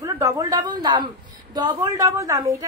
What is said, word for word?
Double double দাম, double double দাম। এটা